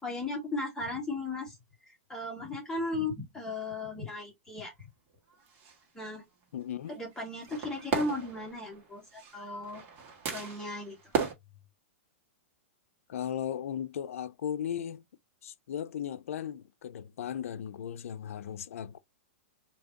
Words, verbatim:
Oh ya, ini aku penasaran sih nih Mas, uh, Masnya kan uh, bidang I T ya. Nah, mm-hmm. kedepannya tuh kira-kira mau di mana ya, goals atau plannya gitu? Kalau untuk aku nih, sebenarnya punya plan ke depan dan goals yang harus aku